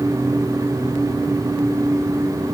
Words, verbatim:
(no speech)